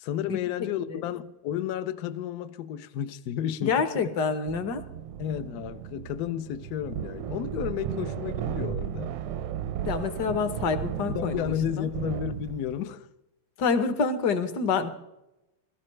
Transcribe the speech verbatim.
Sanırım Bir eğlence şekilde. yolundan oyunlarda kadın olmak çok hoşuma gidiyor şimdi. Gerçekten mi? Neden? Evet abi, ka- kadın seçiyorum yani. Onu görmek hoşuma gidiyor orada. Ya mesela ben Cyberpunk Buradan bir analiz oynamıştım. yapılabilir bilmiyorum. Cyberpunk oynamıştım. Ben